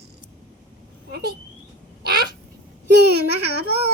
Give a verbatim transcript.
มาหาพ่อ